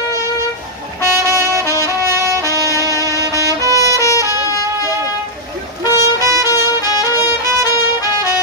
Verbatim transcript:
(no speech)